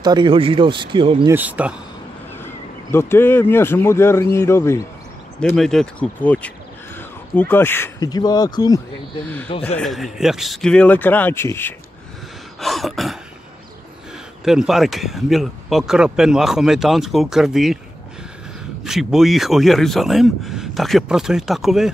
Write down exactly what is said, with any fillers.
starého židovského města do téměř moderní doby. Jdeme, dětku, pojď. Ukaž divákům, jak skvěle kráčíš. Ten park byl pokropen mahometánskou krví při bojích o Jeruzalém, takže proto je takové